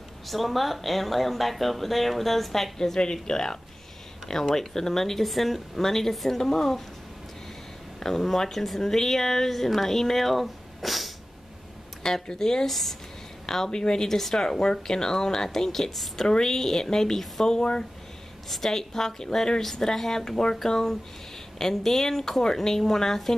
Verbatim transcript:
seal them up, and lay them back over there with those packages ready to go out. And wait for the money to send money to send them off. I'm watching some videos in my email. After this, I'll be ready to start working on, I think it's three, it may be four state pocket letters that I have to work on. And then Courtney, when I finish